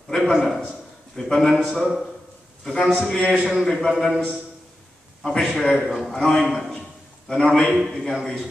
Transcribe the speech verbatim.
repentance. Repentance, reconciliation, repentance, abhishekam, anointment. Then only we can be